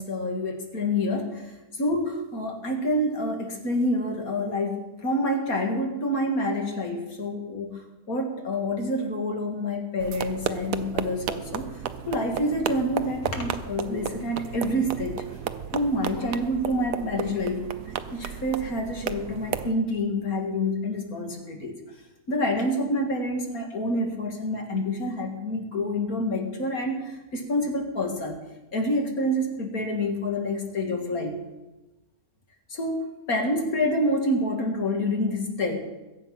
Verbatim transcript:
uh, you explain here. So uh, I can uh, explain here uh, life from my childhood to my marriage life. So what uh, what is the role of my parents and others also. So life is a journey that teaches lesson at every stage. From my childhood to my marriage life, each phase has a shape to my thinking, values, and responsibilities. The guidance of my parents, my own efforts, and my ambition helped me grow into a mature and responsible person. Every experience has prepared me for the next stage of life. So, parents play the most important role during this day.